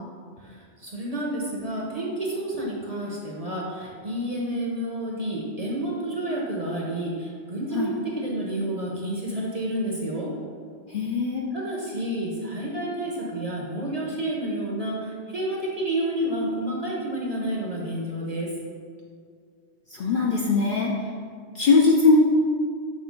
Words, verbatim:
それなんですが、天気操作に関しては イーエヌエムオーディー エンモット条約があり、軍事はい。目的での利用が禁止されているんですよ。へえ。ただし、災害対策や農業支援のような平和的利用には細かい決まりがないのが現状です。そうなんですね。休日に